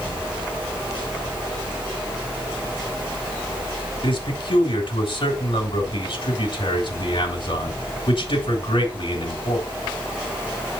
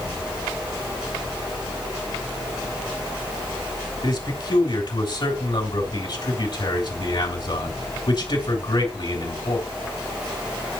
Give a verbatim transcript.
It is peculiar to a certain number of these tributaries of the Amazon, which differ greatly in importance.